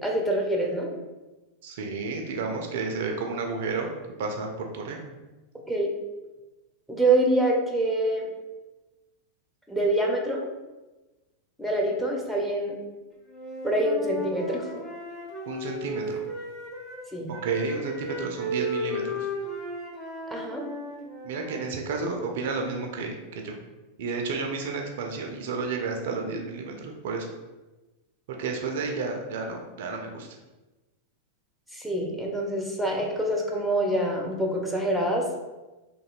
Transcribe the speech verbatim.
Así te refieres, ¿no? Sí, digamos que se ve como un agujero y pasa por tu oreja. Ok. Yo diría que de diámetro, de ladito, está bien por ahí un centímetro. Un centímetro. Sí. Ok, un centímetro son diez milímetros. Ajá. Mira que en ese caso opina lo mismo que, que yo. Y de hecho yo me hice una expansión y solo llegué hasta los diez milímetros, por eso. Porque después de ahí ya, ya no, ya no me gusta. Sí, entonces hay cosas como ya un poco exageradas